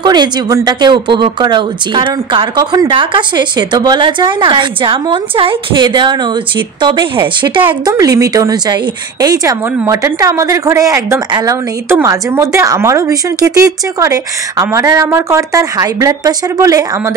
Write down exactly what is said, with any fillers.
করে জীবনটাকে উপভোগ করা উচিত, কারণ কার কখন ডাক আসে সে তো বলা যায় না। তাই যা মন চায় খেয়ে দেওয়ানো উচিত, তবে হ্যাঁ সেটা একদম লিমিট অনুযায়ী। এই যেমন মটনটা আমাদের ঘরে একদম অ্যালাউ নেই, তো মাঝে মধ্যে আমারও ভীষণ খেতে ইচ্ছে করে। আমার আর আমার কর্তার হাই ব্লাড প্রেশার বলে আমাদের